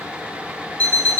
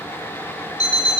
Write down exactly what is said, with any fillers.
(no speech)